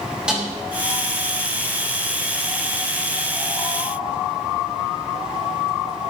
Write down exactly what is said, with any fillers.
(no speech)